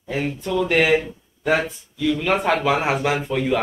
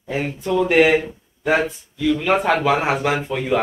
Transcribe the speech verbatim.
and told her that you've not had one husband for you